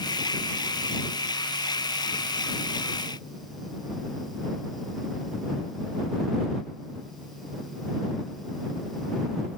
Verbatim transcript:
(no speech)